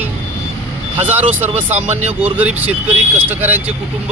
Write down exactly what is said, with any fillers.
हजारो सर्वसामान्य गोरगरीब शेतकरी कष्टकऱ्यांचे कुटुंब